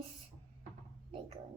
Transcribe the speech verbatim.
They're going